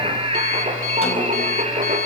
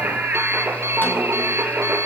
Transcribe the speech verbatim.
(no speech)